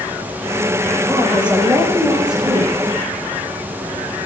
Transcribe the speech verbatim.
Oh, there's a letter next to it.